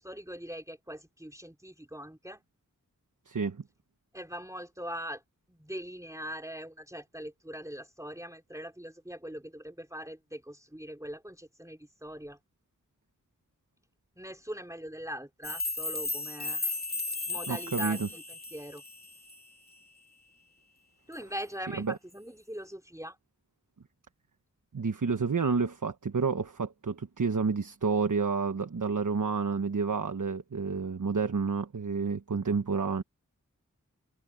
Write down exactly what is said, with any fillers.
storico direi che è quasi più scientifico anche, Sì, e va molto a delineare una certa lettura della storia, mentre la filosofia quello che dovrebbe fare è decostruire quella concezione di storia. Nessuna è meglio dell'altra, solo come ho modalità capito. di pensiero. Tu invece hai Sì, mai vabbè. fatto esami di filosofia? Di filosofia non li ho fatti, però ho fatto tutti gli esami di storia, da- dalla romana, medievale, eh, moderna e contemporanea.